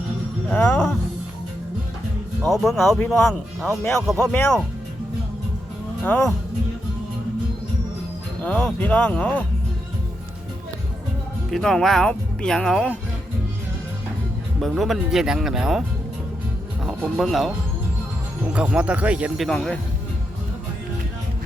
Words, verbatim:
เอาเอาเบิ่งเอาพี่น้องเอาแมวกับพ่อแมวเอาเอาพี่น้องเอาพี่น้องว่าเอาเปียงเอาเบิ่งดูมันเย็นยังกันเอาเอาผมเบิ่งเอาผมกับหัวตะเคยเห็นพี่น้องเลย